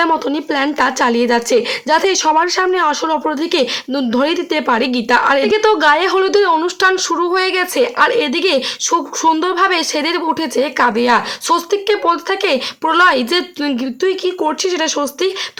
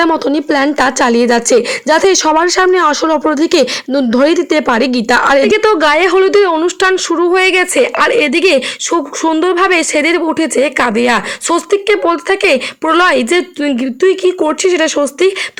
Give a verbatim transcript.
মতনই প্ল্যান কাজ চালিয়ে যাচ্ছে যাতে সবার সামনে আসল অপরাধীকে ধরে দিতে পারে গীতা। আর এদিকে তো গায়ে হলুদের অনুষ্ঠান শুরু হয়ে গেছে আর এদিকে খুব সুন্দরভাবে সেজে উঠেছে কাদিয়া। স্বস্তিককে বলতে থাকে প্রলয় যে তুই কি করছিস সেটা স্বস্তিক,